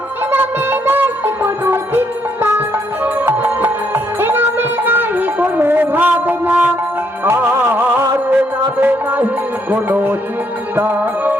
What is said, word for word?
আর নামে নাহি কোনো চিন্তা।